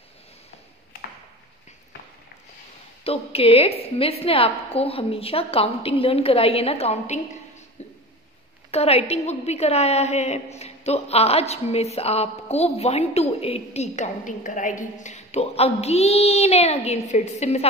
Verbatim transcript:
तो kids, miss ने आपको हमेशा काउंटिंग लर्न कराई है ना, काउंटिंग का राइटिंग बुक भी कराया है। तो आज मिस आपको वन टू एट्टी काउंटिंग कराएगी। तो अगेन एंड अगेन फिर से मिस